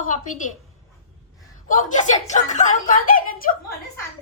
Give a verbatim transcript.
આપી દે કોક દિવસ એટલો ખારો કર દે ને જો મને શાંતિ